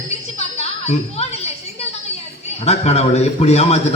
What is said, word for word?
அட கடவுளே, எப்படி ஏமாத்த